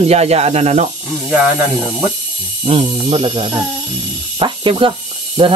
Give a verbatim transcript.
ยายาอันนั้นน่ะเนาะยาอันนั้นมืดอืมมืดแล้วก็อันนั้นไปเก็บเครื่อง